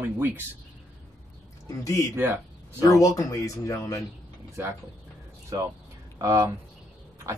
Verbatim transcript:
weeks. Indeed. Yeah. So, you're welcome, ladies and gentlemen. Exactly. So, um, I